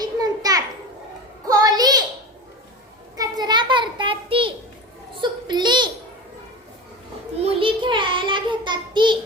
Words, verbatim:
म्हणतात. खोली, कचरा भरतात ती. सुपली, मुली खेळायला घेतात ती.